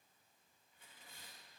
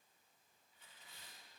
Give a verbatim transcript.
(no speech)